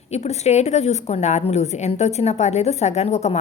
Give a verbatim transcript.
ఇప్పుడు స్ట్రేట్గా చూసుకోండి. ఆర్మ్ లూజ్ ఎంత వచ్చినా పర్లేదు, సగానికి ఒక